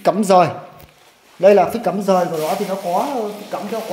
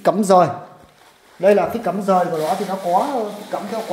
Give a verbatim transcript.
Cắm rời. Đây là phích cắm rời của nó thì nó có phích cắm theo